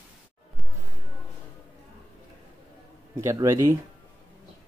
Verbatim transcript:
Get ready.